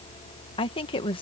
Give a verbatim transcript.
I think it was